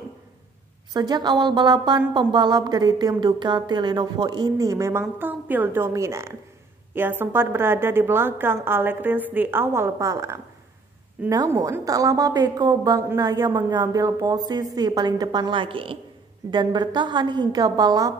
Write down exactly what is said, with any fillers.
Sejak awal balapan, pembalap dari tim Ducati Lenovo ini memang tampil dominan. Ia sempat berada di belakang Alex Rins di awal balap. Namun, tak lama Pecco Bagnaia mengambil posisi paling depan lagi dan bertahan hingga balap